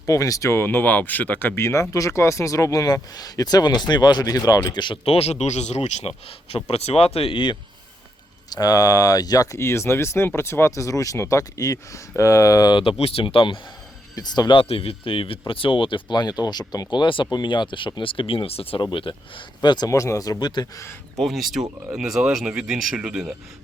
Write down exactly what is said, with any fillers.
Повністю нова обшита кабіна, дуже класно зроблена. І це виносний важіль гідравліки, що теж дуже зручно, щоб працювати і е, як і з навісним працювати зручно, так і, е, допустим, там підставляти, від, відпрацьовувати в плані того, щоб там колеса поміняти, щоб не з кабіни все це робити. Тепер це можна зробити повністю незалежно від іншої людини.